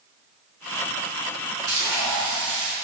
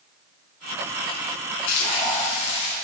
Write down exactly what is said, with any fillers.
(no speech)